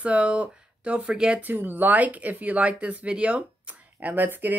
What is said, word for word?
So don't forget to like if you like this video. And let's get